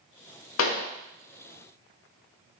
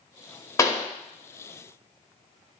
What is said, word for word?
(no speech)